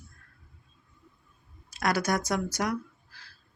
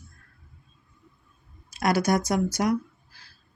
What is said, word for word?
अर्धा चमचा